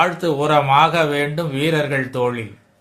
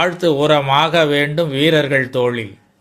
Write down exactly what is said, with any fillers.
வாழ்த்து உரமாக வேண்டும் வீரர்கள் தோளில்.